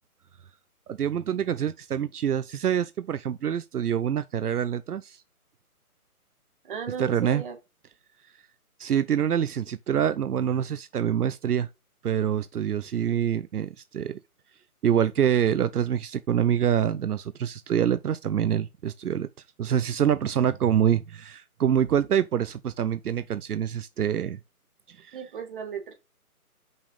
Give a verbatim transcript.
Ah, tiene un montón de canciones que están bien chidas. ¿Sí sabías que, por ejemplo, él estudió una carrera en letras? Ah, no, Este no René. sabía. Sí, tiene una licenciatura, no, bueno, no sé si también maestría, pero estudió sí, este, igual que la otra vez me dijiste que una amiga de nosotros estudia letras, también él estudió letras. O sea, sí es una persona como muy, como muy culta y por eso pues también tiene canciones, este, Sí, pues la letra.